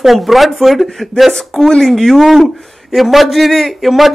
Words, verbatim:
from Bradford, they're schooling you. Imagine it. Imagine.